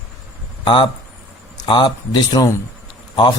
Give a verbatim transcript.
Up, up this room, off